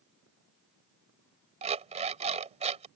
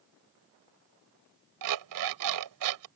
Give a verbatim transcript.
(no speech)